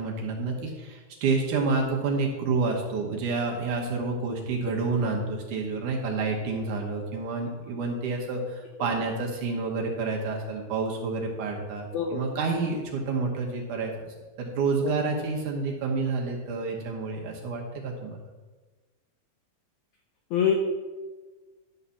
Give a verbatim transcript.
म्हटलात ना, की स्टेजच्या मागे पण एक क्रू असतो, ज्या ह्या सर्व गोष्टी घडवून आणतो स्टेजवर नाही का. लाइटिंग झालं किंवा इव्हन ते असं पाण्याचा सीन वगैरे करायचा असेल, पाऊस वगैरे पाडतात हो, हो. किंवा काहीही छोटं-मोठं जे करायचं असेल, तर रोजगाराची संधी कमी झालेत अ, याच्यामुळे असं वाटतंय का तुम्हाला? अं,